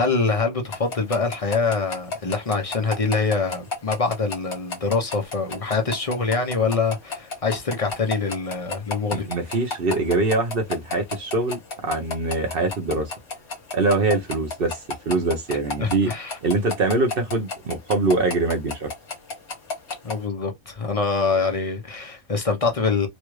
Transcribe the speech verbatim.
هل هل بتفضل بقى الحياة اللي احنا عايشينها دي اللي هي ما بعد ال- الدراسة ف- وحياة الشغل يعني، ولا عايز ترجع تاني لل- للماضي؟ مفيش غير إيجابية واحدة في حياة الشغل عن حياة الدراسة، ألا وهي الفلوس. بس الفلوس بس، يعني إن في اللي أنت بتعمله بتاخد مقابله أجر مادي مش أكتر. اه بالظبط. انا يعني استمتعت